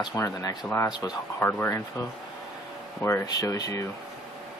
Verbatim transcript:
last one or the next to last was hardware info, where it shows you